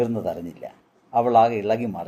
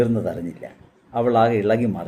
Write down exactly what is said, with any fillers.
ഉയർന്നതറിഞ്ഞില്ല. അവൾ ആകെ ഇളകി മാറി.